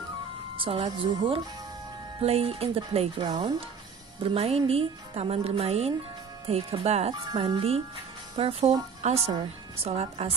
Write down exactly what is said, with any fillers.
Sholat zuhur, play in the playground, bermain di taman bermain, take a bath, mandi, perform asar, sholat asar.